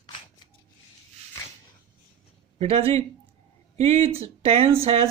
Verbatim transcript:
बेटा जी each tense has